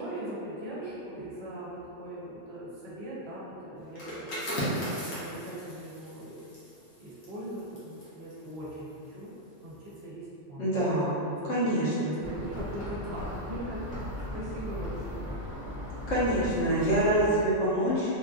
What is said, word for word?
Поддержку за такой вот совет, да, вот, использовать, я очень хочу научиться есть манго. Да, конечно. Спасибо большое. Конечно, я рада тебе помочь.